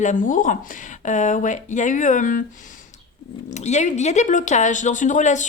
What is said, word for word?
l'amour. Euh, ouais, il y a eu... Euh, il y a eu, il y a des blocages dans une relation